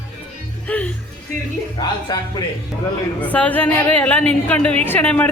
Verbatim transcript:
ಸೌಜನ್ಯರು ಎಲ್ಲ ನಿಂತ್ಕೊಂಡು ವೀಕ್ಷಣೆ ಮಾಡ್ತಾರೆ.